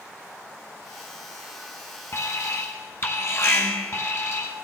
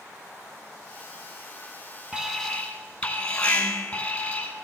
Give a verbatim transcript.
(no speech)